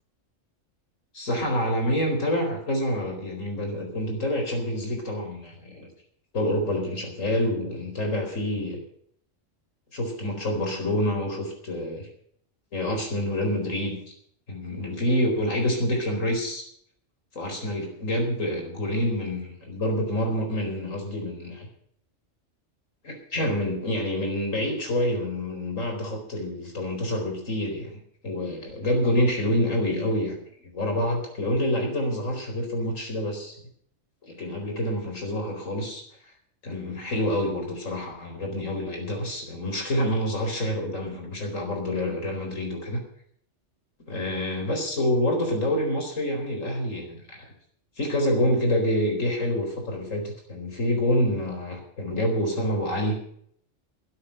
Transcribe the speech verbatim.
الساحة العالمية متابع كذا يعني، بل كنت متابع الشامبيونز ليج طبعا، دوري أوروبا اللي كان شغال ومتابع فيه. شفت ماتشات برشلونة وشفت آه، أرسنال وريال مدريد. كان في لعيب اسمه ديكلان رايس في أرسنال، جاب جولين من ضربة مرمى، من قصدي من من يعني من بعيد شوية، من من بعد خط ال تمنتاشر بكتير يعني، وجاب جولين حلوين قوي قوي يعني ورا بعض. لو ان اللعيب ده ما ظهرش غير في الماتش ده بس، لكن قبل كده ما كانش ظاهر خالص. كان حلو قوي برضه بصراحة، عجبني قوي اللعيب ده، بس المشكلة انه ما ظهرش غير قدام، انا بشجع برضه ريال مدريد وكده. آه، بس وبرضه في الدوري المصري يعني الاهلي في كذا جون كده جه جه حلو الفترة اللي فاتت. كان في جون آه، كان جابه أسامة أبو علي،